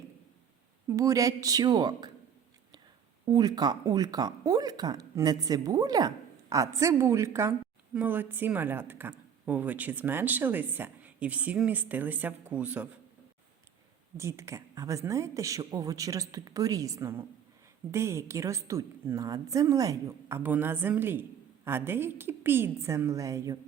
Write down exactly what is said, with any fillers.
бурячок. Улька, улька, улька – не цибуля, а цибулька. Молодці, малятка. Овочі зменшилися і всі вмістилися в кузов. Дітки, а ви знаєте, що овочі ростуть по-різному? Деякі ростуть над землею або на землі, а деякі під землею.